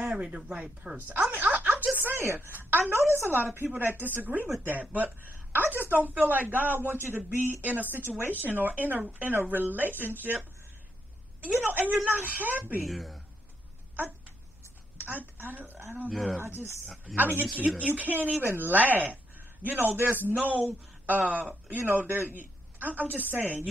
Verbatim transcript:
marry the right person. I mean, I, I'm just saying. I know there's a lot of people that disagree with that, but I just don't feel like God wants you to be in a situation or in a in a relationship, you know, and you're not happy. Yeah. I, I, I, I don't know. Yeah. I just, yeah, I mean, you, you, you can't even laugh. You know, there's no, uh, you know, there. I, I'm just saying. You